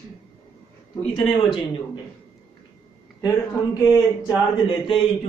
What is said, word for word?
तो इतने वो चेंज हो गए। फिर उनके चार्ज लेते ही